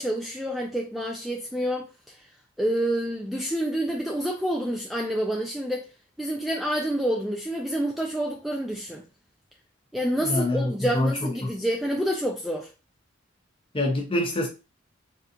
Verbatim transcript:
çalışıyor. Hani tek maaş yetmiyor. Ee, düşündüğünde bir de uzak olduğunu düşün anne babanın. Şimdi bizimkilerin Aydın'da olduğunu düşün ve bize muhtaç olduklarını düşün. Yani nasıl Yani evet, o olacak, zaman nasıl çok zor. gidecek? Hani bu da çok zor. Ya gitmek istese